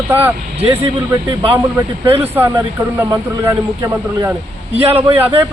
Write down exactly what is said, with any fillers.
జేసీబీలు పెట్టి బాంబులు పెట్టి పేలుస్తా అన్నారు ఇక్కడున్న మంత్రులు గాని ముఖ్యమంత్రులు గాని. ఇవాళ పోయి అదే